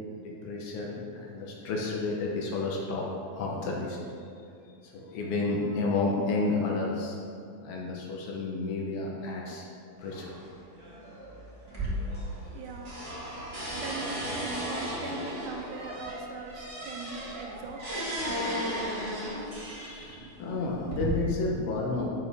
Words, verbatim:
depression, and the stress-related disorders talk often list. So even among young adults, and the social media adds pressure. Yeah, learning to constantly compare ourselves can be exhausting. Ah, then it's a burnout.